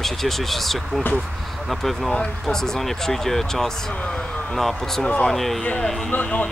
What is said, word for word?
się cieszyć z trzech punktów. Na pewno po sezonie przyjdzie czas na podsumowanie i